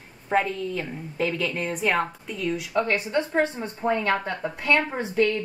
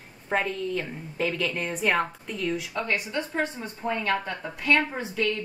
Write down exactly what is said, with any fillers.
Freddie and Babygate News, you know, the usual. Okay, so this person was pointing out that the Pampers Baby